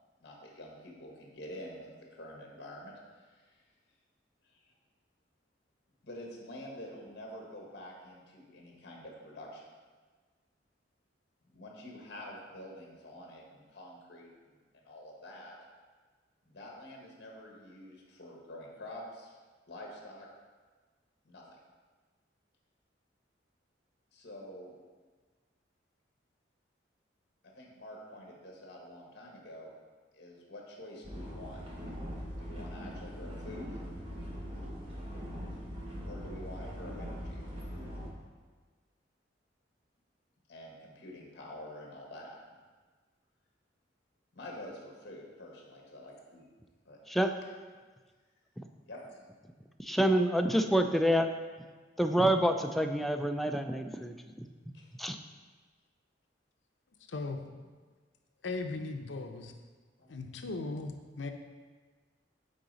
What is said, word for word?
not that young people can get in with the current environment. But it's land that will never go back into any kind of production. Once you have buildings on it and concrete and all of that, that land is never used for growing crops, livestock, nothing. So, I think Mark pointed this out a long time ago, is what choice do we want? Do we want to actually grow food? Or do we want to grow energy? And computing power and all that. My vote's for food, personally, because I like food. But Shan- yep. Shannon, I just worked it out. The robots are taking over and they don't need food. So, A, we need both. And two, make